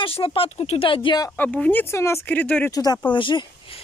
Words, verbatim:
Лопатку туда, где обувница у нас в коридоре, туда положи.